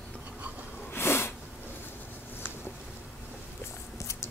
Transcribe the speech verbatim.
(no speech)